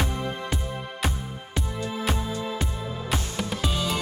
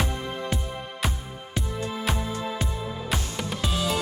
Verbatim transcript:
(no speech)